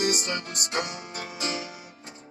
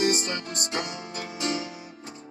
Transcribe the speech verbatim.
Let's go.